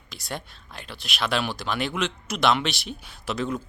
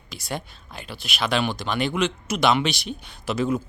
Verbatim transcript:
Piece. হ্যাঁ, আর এটা হচ্ছে সাদার মধ্যে, মানে এগুলো একটু দাম বেশি, তবে এগুলো